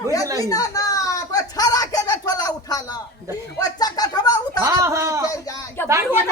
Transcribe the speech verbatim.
बुझली ना ना तो छाड़ा के छोला उठा ला ओ चक्का ठबा उठा चल जाए